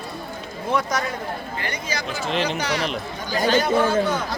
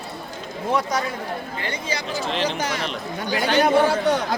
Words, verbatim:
ಮೂವತ್ತಾರು ಬೆಳಿಗ್ಗೆ ಫೈನಲ್